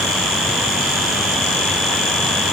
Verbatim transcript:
(no speech)